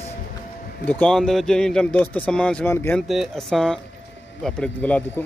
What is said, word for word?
दुकान दे विच दोस्त समान शमान घेन ते असां अपने बला